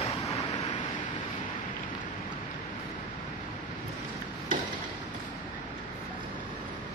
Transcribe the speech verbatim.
(no speech)